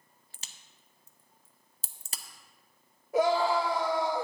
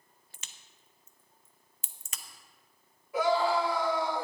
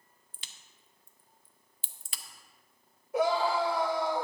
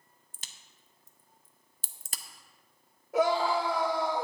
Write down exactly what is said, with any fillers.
(no speech)